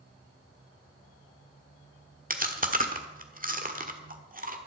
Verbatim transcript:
(no speech)